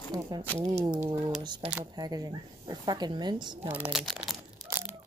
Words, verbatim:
Open. Ooh, special packaging. They're fucking mint? No, mint.